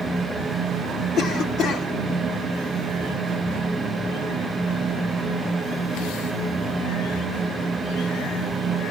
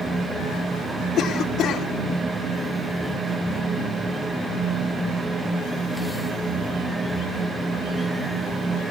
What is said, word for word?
(no speech)